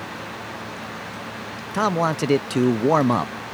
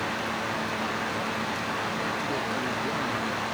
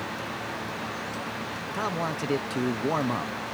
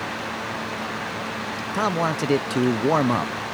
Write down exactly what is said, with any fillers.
Tom wanted it to warm up.